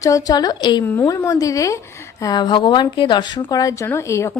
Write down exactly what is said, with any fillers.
চলো চলো এই মূল মন্দিরে ভগবানকে দর্শন করার জন্য এইরকম